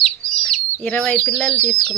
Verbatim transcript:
ఇరవై పిల్లలు తీసుకున్నాం.